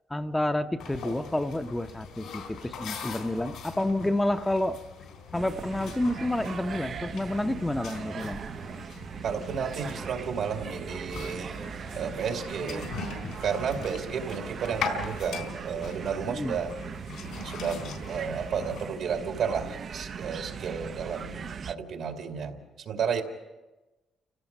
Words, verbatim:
antara tiga dua kalau nggak dua satu sih tipis Inter Milan. Apa mungkin malah kalau sampai penalti mungkin malah Inter Milan. Terus sampai penalti gimana Bang? Kalau penalti justru aku malah memilih uh, P S G karena P S G punya kiper yang juga uh, Donnarumma hmm. sudah sudah uh, apa nggak perlu diragukan lah uh, skill dalam adu penaltinya. Sementara ya